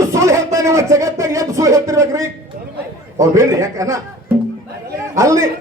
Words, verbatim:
ಸುಳ್ಳು ಹೇಳ್ತಾನೆ ಜಗತ್ತಾಗ ಎಷ್ಟು ಸುಳ್ಳು ಹೇಳ್ತಿರ್ಬೇಕ್ರಿ ಅವ್ರು ಬೇಡ್ರಿ ಯಾಕನ್ನ ಅಲ್ಲಿ